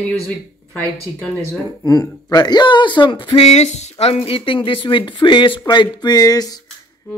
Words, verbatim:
Use with fried chicken as well? Mm, yeah, some fish. I'm eating this with fish, fried fish.